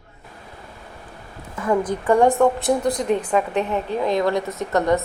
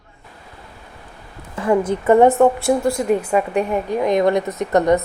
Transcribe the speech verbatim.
ਹਾਂਜੀ colours option ਤੁਸੀਂ ਦੇਖ ਸਕਦੇ ਹੈਗੇ ਹੋ, ਇਹ ਵਾਲੇ ਤੁਸੀਂ ਕਲਰਸ